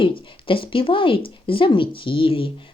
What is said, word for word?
та співають заметілі,